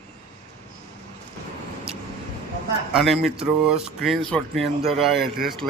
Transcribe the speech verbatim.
અને મિત્રો સ્ક્રીનશોટની અંદર આ એડ્રેસ